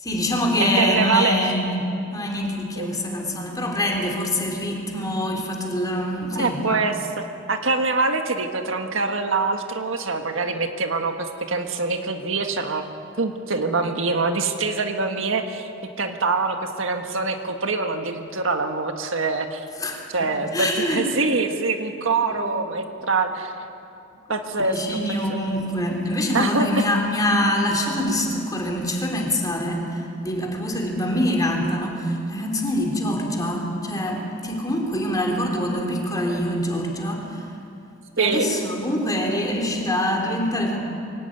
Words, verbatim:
Sì, diciamo che non è, non è niente di che questa canzone, però prende forse il ritmo, il fatto del... Sì. Eh, può essere. A Carnevale ti dico, tra un carro e l'altro, cioè magari mettevano queste canzoni così e c'erano tutte le bambine, una distesa di bambine che cantavano questa canzone e coprivano addirittura la voce, cioè, sì, sì, un coro maestrale. Pazzesco, Dici pazzesco. ovunque. Invece una cosa che mi ha, mi ha lasciato di stucco, che non ci fai pensare, di- a proposito di bambini che cantano, la canzone di Giorgia, cioè, che comunque io me la ricordo quando ero piccola io, Giorgia, e Sì. adesso comunque è riuscita a diventare